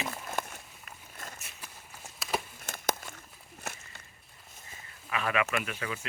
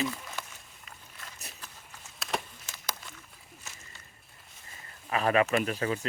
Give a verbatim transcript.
আহাদ আপনার চেষ্টা করছি।